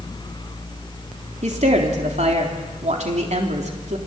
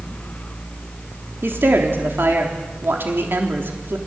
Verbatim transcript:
He stared into the fire, watching the embers flip.